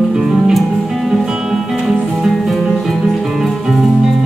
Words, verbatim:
(no speech)